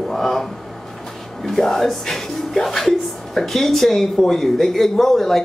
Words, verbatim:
Wow. You guys, you guys. A keychain for you. They, they wrote it like